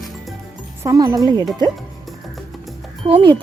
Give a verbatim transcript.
சம அளவில் எடுத்து கோமியத்தை